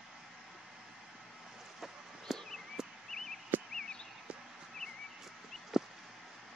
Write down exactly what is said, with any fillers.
(no speech)